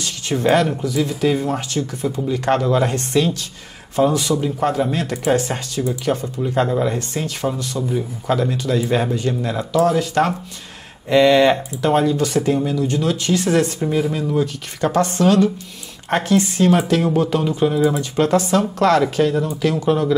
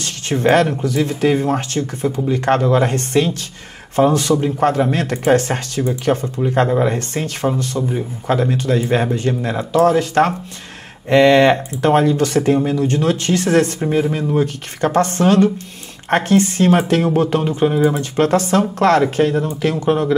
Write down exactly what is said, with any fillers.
que tiveram, inclusive teve um artigo que foi publicado agora recente, falando sobre enquadramento, aqui, ó, esse artigo aqui ó, foi publicado agora recente, falando sobre o enquadramento das verbas remuneratórias, tá? É, então ali você tem o menu de notícias, esse primeiro menu aqui que fica passando. Aqui em cima tem o botão do cronograma de implantação, claro que ainda não tem um cronograma